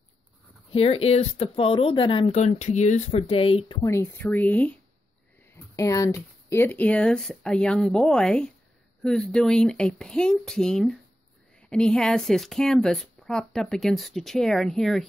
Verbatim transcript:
Here is the photo that I'm going to use for day twenty-three. And it is a young boy who's doing a painting, and he has his canvas propped up against a chair, and here